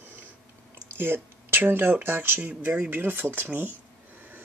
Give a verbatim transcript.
It turned out actually very beautiful to me.